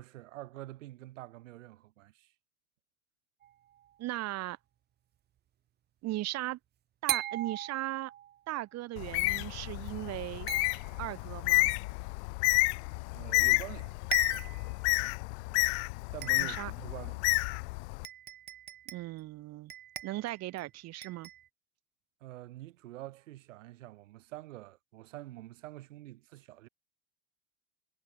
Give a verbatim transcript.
是，二哥的病跟大哥没有任何关系。那你杀大你杀大哥的原因是因为二哥吗？呃，有关联，但没有杀有关联。嗯，能再给点提示吗？呃，你主要去想一想，我们三个，我三我们三个兄弟自小就。